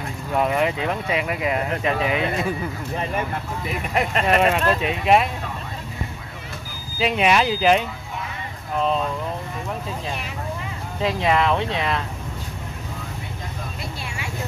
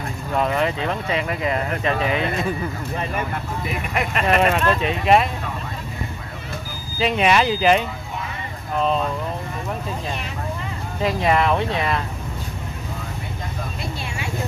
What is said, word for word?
Rồi ơi, chị bắn sen đó kìa. Chào chị. Quay mặt của chị cái. Quay mặt của chị cái. Sen nhà gì chị? Ồ, chị bắn sen nhà. Sen nhà, ổi nhà. Sen nhà lá dừa